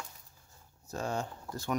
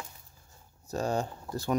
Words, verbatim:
It's uh, this one